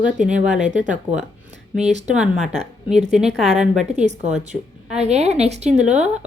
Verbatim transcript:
తినే వాళ్ళైతే తక్కువ, మీ ఇష్టం అన్నమాట. మీరు తినే కారాన్ని బట్టి తీసుకోవచ్చు. అలాగే నెక్స్ట్ ఇందులో